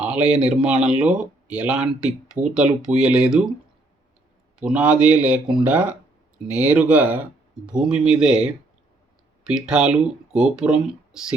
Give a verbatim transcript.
ఆలయ నిర్మాణంలో ఎలాంటి పూతలు పూయలేదు. పునాదే లేకుండా నేరుగా భూమి మీదే పీఠాలు, గోపురం,